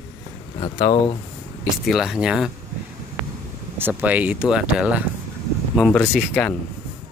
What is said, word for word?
atau istilahnya spay itu adalah membersihkan